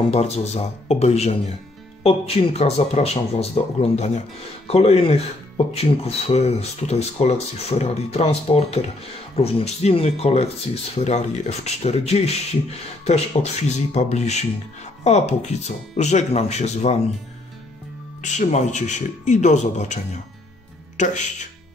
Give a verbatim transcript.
bardzo za obejrzenie odcinka. Zapraszam Was do oglądania kolejnych odcinków z, tutaj z kolekcji Ferrari Transporter, również z innych kolekcji, z Ferrari F czterdzieści, też od Fizi Publishing. A póki co żegnam się z Wami. Trzymajcie się i do zobaczenia. Cześć!